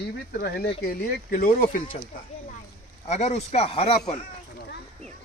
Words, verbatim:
जीवित रहने के लिए क्लोरोफिल चलता है। अगर उसका हरापन